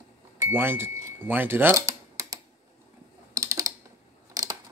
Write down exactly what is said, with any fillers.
wind, wind it up.